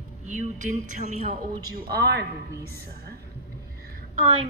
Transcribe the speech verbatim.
You didn't tell me how old you are, Louisa. I'm